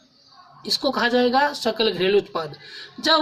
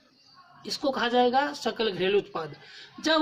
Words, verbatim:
इसको कहा जाएगा सकल घरेलू उत्पाद। जब